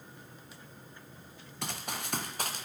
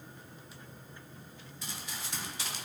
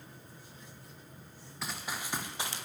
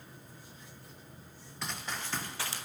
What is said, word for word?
(no speech)